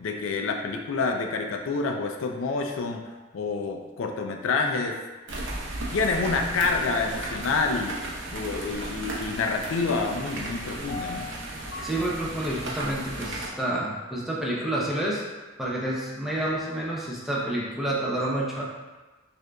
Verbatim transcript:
de que las películas de caricaturas o stop motion o cortometrajes tienen una carga emocional y, y, y narrativa muy, muy profunda. Sí, bueno, justamente pues esta, pues esta película, ¿sí lo es? Para que te des una idea más o menos, esta película tardaron ocho,